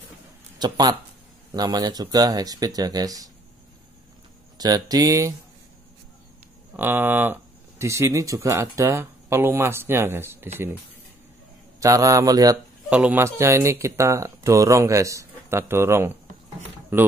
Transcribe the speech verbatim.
cepat, namanya juga high speed ya guys. Jadi eh, di sini juga ada pelumasnya guys. Di sini cara melihat pelumasnya ini kita dorong guys, kita dorong.